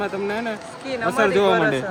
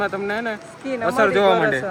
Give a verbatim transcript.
તમને હે ને અસર જોવા માંડે.